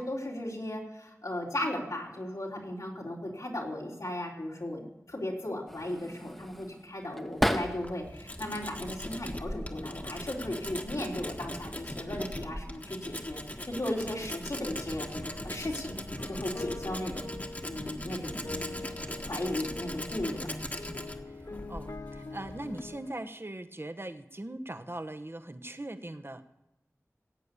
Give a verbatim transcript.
都是这些呃家人吧，就是说他平常可能会开导我一下呀，比如说我特别自我怀疑的时候，他们会去开导我，我后来就会慢慢把那个心态调整过来，我还是可以去面对我当下的一些问题啊，什么去解决，去做一些实际的一些呃事情，就会解消那种嗯那种怀疑那种顾虑。哦，呃，那你现在是觉得已经找到了一个很确定的